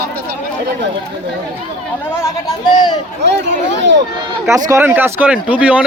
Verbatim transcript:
কাজ করেন কাজ করেন টু বি